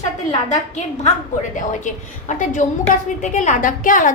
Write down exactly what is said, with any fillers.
সাথে লাদাখকে ভাগ করে দেওয়া হয়েছে, অর্থাৎ জম্মু কাশ্মীর থেকে লাদাখকে আলাদা